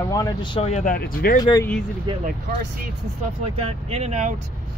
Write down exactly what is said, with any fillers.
I wanted to show you that it's very, very easy to get like car seats and stuff like that in and out.